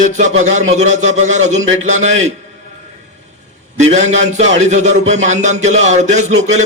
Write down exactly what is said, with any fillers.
पगार, मजुराचा पगार अजून भेटला नाही. दिव्यांगांचं अडीच हजार रुपये मानधन केलं, अर्ध्याच लोकांना